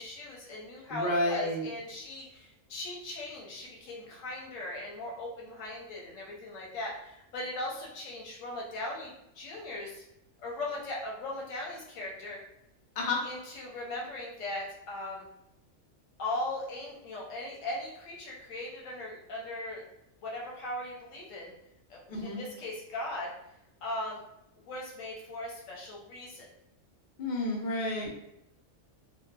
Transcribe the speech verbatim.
shoes and knew how it was, Right. and she she changed, she became kinder and more open-minded and everything like that, but it also changed Roma Downey Junior's or Roma Dow uh, Roma Downey's character Uh-huh. into remembering that, um, all an you know, any any creature created under under whatever power you believe in, uh, in this Mhm. case God, um, was made for a special reason. Hmm, right.